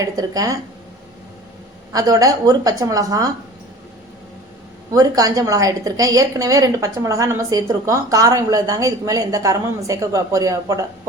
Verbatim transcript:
எடுத்திருக்கேன். அதோட ஒரு பச்சை மிளகாய், ஒரு காஞ்ச மிளகாய் எடுத்திருக்கேன். ஏற்கனவே ரெண்டு பச்சை மிளகாய் நம்ம சேர்த்துருக்கோம். காரம் இவ்வளோ தாங்க, இதுக்கு மேலே எந்த காரமும் நம்ம சேர்க்க போட